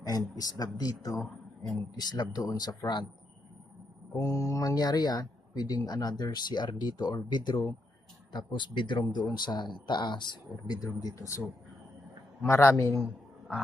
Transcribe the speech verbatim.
and slab dito and slab doon sa front. Kung mangyari yan, pwedeng another C R dito or bedroom, tapos bedroom doon sa taas or bedroom dito. So maraming